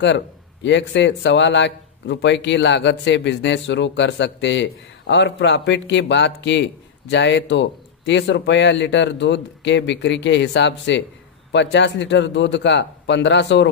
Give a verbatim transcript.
कर एक से सवा लाख रुपए की लागत से बिजनेस शुरू कर सकते हैं। और प्रॉफिट की बात की जाए तो तीस रुपया लीटर दूध के बिक्री के हिसाब से पचास लीटर दूध का पंद्रह सौ